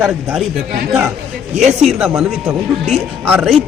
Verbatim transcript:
ಸರ್ಕಾರಕ್ಕೆ ದಾರಿ ಬೇಕು ಅಂತ ಎ ಸಿಯಿಂದ ಮನವಿ ತಗೊಂಡು ಡಿ ಆ ರೈತ